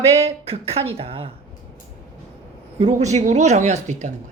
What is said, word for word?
의 극한이다. 이런 식으로 정의할 수도 있다는 거예요.